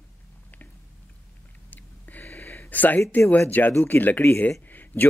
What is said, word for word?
साहित्य वह जादू की लकड़ी है जो